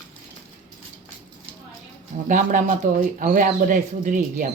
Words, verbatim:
ગામડામાં તો હવે આ બધા સુધરી ગયા